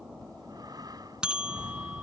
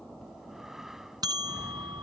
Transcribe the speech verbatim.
(no speech)